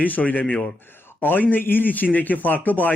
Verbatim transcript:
söylemiyor. Aynı il içindeki farklı bayi